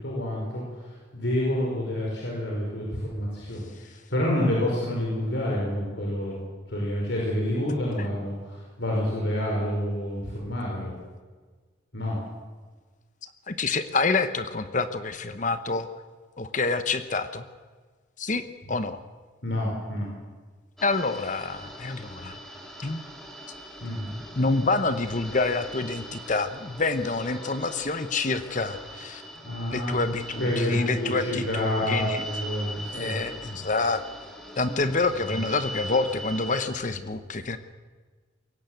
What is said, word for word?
tutto quanto, devono poter accedere alle tue informazioni, però non le possono divulgare comunque loro, cioè i Vangeli che divulgano vanno, vanno sul reato informatico, no? Ti sei, hai letto il contratto che hai firmato o che hai accettato? Sì o no? No, no. E allora, e allora? Mm? Mhm. Non vanno a divulgare la tua identità, vendono le informazioni circa le tue Ah, per abitudini, le tue pubblicità, attitudini. per quello che sia. Eh, esatto. Tant'è vero che avrei notato che a volte quando vai su Facebook, che